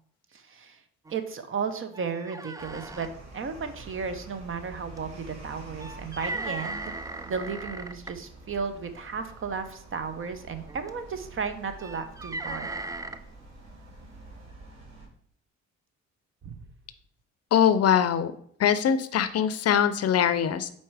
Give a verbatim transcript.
It's also very ridiculous, but everyone cheers no matter how wobbly the tower is. And by the end, the living room is just filled with half collapsed towers, and everyone just trying not to laugh too hard. Oh wow, present stacking sounds hilarious.